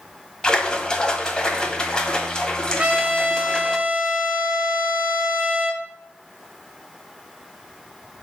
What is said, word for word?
(no speech)